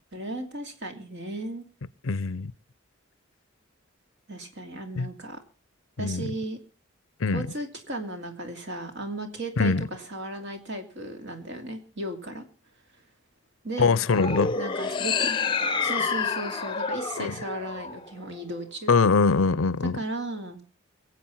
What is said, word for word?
それは確かにね。うん。確かに、あの、なんか、うん。私、交うん。通機関の中でさ、あんま携帯とうん。か触らないタイプなんだよね。酔うから。ああ、で、そうなんだ。なんか、でき、そうそうそうそう、だから一切触らないの、基本移動中。うんうんうんうんうん。だから、